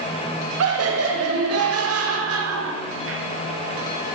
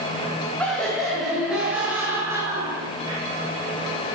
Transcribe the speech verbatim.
(no speech)